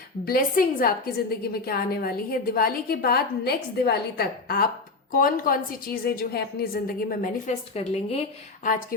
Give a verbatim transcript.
Blessings आपकी जिंदगी में क्या आने वाली है। दिवाली के बाद नेक्स्ट दिवाली तक आप कौन कौन सी चीजें जो है अपनी जिंदगी में मैनिफेस्ट कर लेंगे, आज के